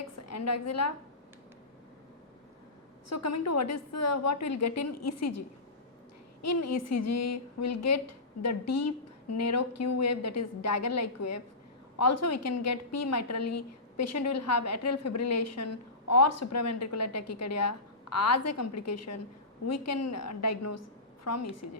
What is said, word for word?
and axilla. So coming to what is uh, what we will get in E C G. In E C G we will get the deep narrow Q wave, that is dagger like wave. Also we can get P mitrally, patient will have atrial fibrillation or supraventricular tachycardia as a complication. We can uh, diagnose from E C G.